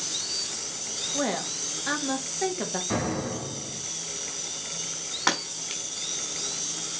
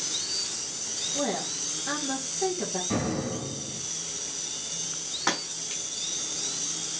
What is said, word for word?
Well, I must think about it.